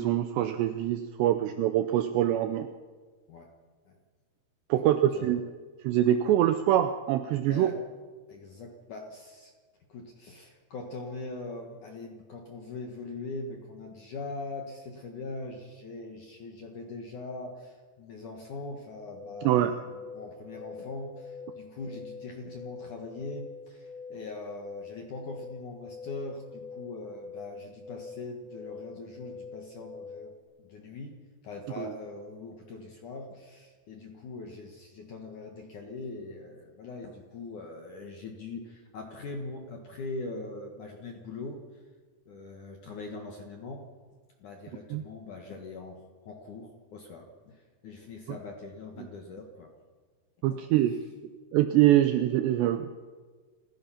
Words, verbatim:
soit je révise, soit je me repose pour le lendemain. Ouais. Pourquoi toi, tu, tu faisais des cours le soir, en plus du jour? Exact. Bah, écoute, quand on est, euh, allez, quand on veut évoluer, mais qu'on a déjà, tu sais très bien, j'ai- j'ai- j'avais déjà mes enfants, enfin, Ouais, ma- mon premier enfant. Du coup, j'ai dû directement travailler. Et euh, j'avais pas encore fini mon master, du coup, euh, bah, j'ai dû passer de l'horaire de jour, j'ai dû passer en horaire de nuit, enfin, enfin, ouais. euh, ou plutôt du soir. Et du coup, euh, j'ai- j'étais en horaire décalé, et euh, voilà. Et du coup, euh, j'ai dû, après, mon, après euh, ma journée de boulot, euh, je travaillais dans l'enseignement, bah, directement, bah, j'allais en, en cours au soir. Et je finissais à vingt et une heures, vingt-deux heures, quoi. Ok. Ok, j'ai- j'ai- j'ai-